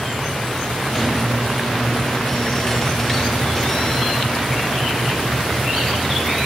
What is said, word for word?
(no speech)